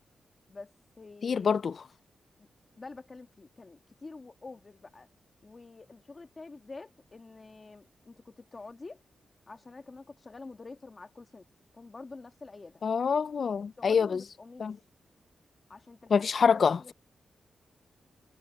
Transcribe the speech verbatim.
بس كتير برضو. ده اللي بتكلم فيه، كان كتير واوفر بقى. والشغل بتاعي بالذات ان انت كنت بتقعدي، عشان انا كمان كنت شغاله مودريتور مع الكول سنتر، كان برضو لنفس العياده. اه، بتقعدي ايوه، ما بس بتقوميش عشان تلحقي مفيش تخلصي حركة.